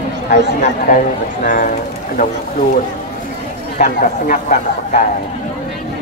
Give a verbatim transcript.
ហើយស្ងាត់ទៅប្រាថ្នាក្នុងខ្លួនកាន់តែស្ងាត់កាន់តែប្រកែ